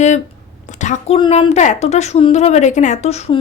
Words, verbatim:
ঠাকুর নামটা এতটা সুন্দর হবে, এখানে এত সুন্দর